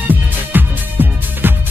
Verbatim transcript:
(no speech)